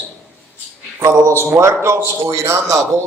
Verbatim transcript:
Cuando los muertos oirán la voz